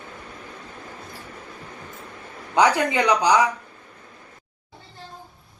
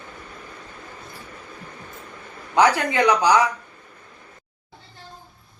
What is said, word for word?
ಬಾಚನ್ಗೆ ಅಲ್ಲಪ್ಪ